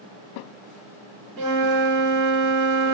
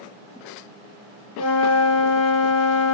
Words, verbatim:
(no speech)